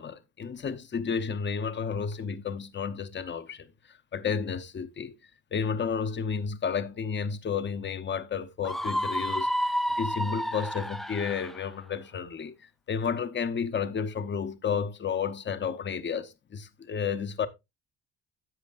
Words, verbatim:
In such situation, rainwater harvesting becomes not just an option, but a necessity. Rainwater harvesting means collecting and storing rainwater for future use. It is simple, cost effective, and environmental friendly. Rainwater can be collected from rooftops, roads, and open areas. This, uh, this